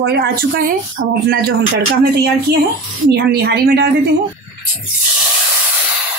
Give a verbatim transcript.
Oil आ चुका है। अब अपना जो हम तड़का हमने तैयार किया है ये हम निहारी में डाल देते हैं।